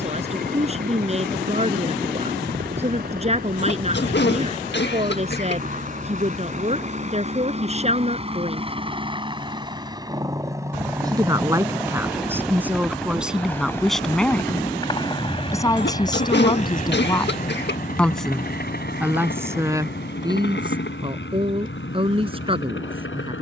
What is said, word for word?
as to who should be made the guardian of the well, so that the jackal might not come, for, they said, he would not work, therefore he shall not drink. He did not like the cows, and so, of course, he did not wish to marry them. Besides, he still loved his dead wife. Johnson. Alas, sir, these are all only struggles